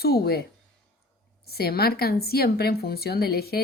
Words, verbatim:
sube. Se marcan siempre en función del eje